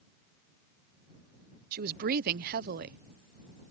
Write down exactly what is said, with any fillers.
She was breathing heavily.